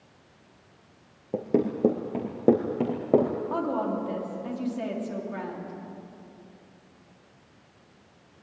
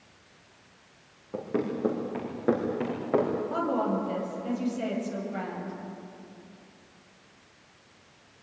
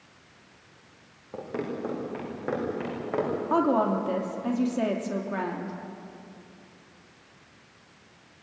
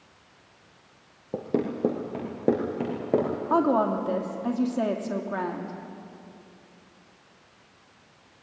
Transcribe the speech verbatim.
I'll go on with this, as you say it's so grand.